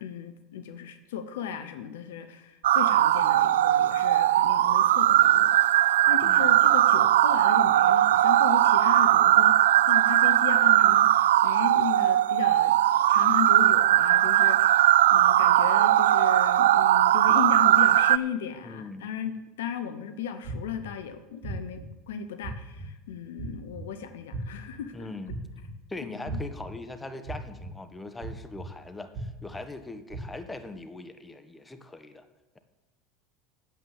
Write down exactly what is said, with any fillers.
嗯，就是做客呀什么的是最常见的礼物了，也是肯定不会错的礼物。但就是这个酒喝完了就没了，好像不如其他的，比如说放咖啡机啊，放什么，哎，那个比较长长久久啊，就是呃，感觉就是嗯，就是印象会比较深一点。当然，当然我们是比较熟了，倒也倒也没关系不大。嗯，我我想一想。嗯。对，你还可以考虑一下他的家庭情况，比如他是不是有孩子，有孩子也可以给孩子带份礼物也，也也也是可以的。